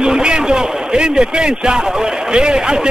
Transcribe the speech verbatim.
Durmiendo en defensa, eh, hace